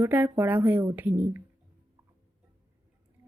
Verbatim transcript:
ওটা আর করা হয়ে ওঠেনি।